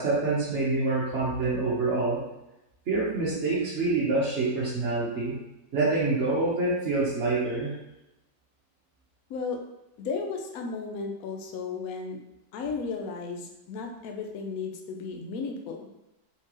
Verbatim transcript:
Acceptance made me more confident overall. Fear of mistakes really does shape personality. Letting go of it feels lighter. Well, there was a moment also when I realized not everything needs to be meaningful.